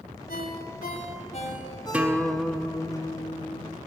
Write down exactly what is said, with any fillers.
(no speech)